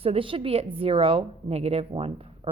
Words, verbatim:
So this should be at zero, negative one,